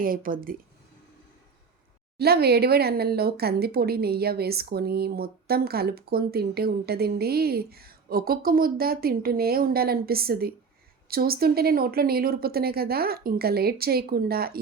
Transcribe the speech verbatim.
అయిపోద్ది. ఇలా వేడివేడి అన్నంలో కందిపొడి నెయ్యి వేసుకొని మొత్తం కలుపుకొని తింటే ఉంటుందండి. ఒక్కొక్క ముద్ద తింటూనే ఉండాలనిపిస్తుంది. చూస్తుంటేనే నోట్లో నీళ్ళు ఊరిపోతున్నాయి కదా. ఇంకా లేట్ చేయకుండా